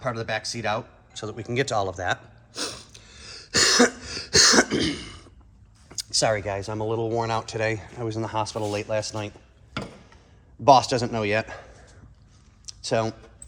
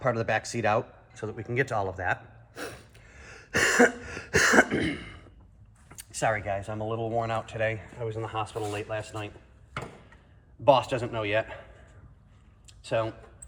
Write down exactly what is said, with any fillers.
part of the back seat out so that we can get to all of that. Sorry guys, I'm a little worn out today. I was in the hospital late last night. Boss doesn't know yet. So